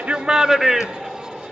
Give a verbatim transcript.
humanities